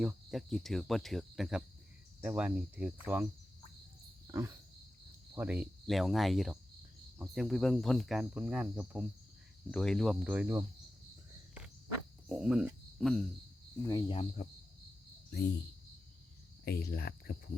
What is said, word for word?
โยจักกี่ถือบ่ถือนะครับแต่ว่านี่ถือสองพอได้แล้วง่ายอยู่ดอกเอาจังไปเบิ่งผลการผลงานกับผมโดยรวมโดยรวมโอ้มันมันเมื่อยยามครับนี่ไอ้หลาดครับผม